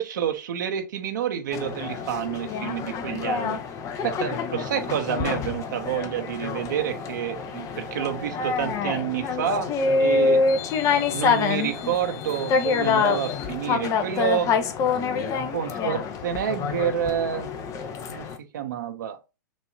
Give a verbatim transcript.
Adesso sulle reti minori vedo che li fanno i film di quegli anni. Aspetta, lo sai cosa a me è venuta voglia di rivedere? Che, perché l'ho visto tanti anni fa e non mi ricordo They're here to talk about the high school and everything. Con Schwarzenegger, si chiamava